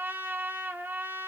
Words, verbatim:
(no speech)